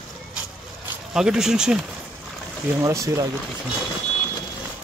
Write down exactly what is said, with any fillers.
आगे ट्यूशन से ये हमारा शेर आगे ट्यूशन।